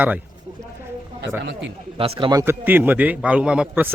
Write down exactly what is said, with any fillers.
आहे तास क्रमांक तीन मध्ये बाळूमामा प्रसन्न